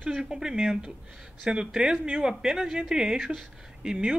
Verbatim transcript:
de comprimento, sendo três mil apenas de entre-eixos e mil